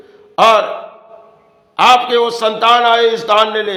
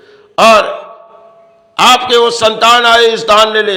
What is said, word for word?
और आपके वो संतान आए इस दान लेने,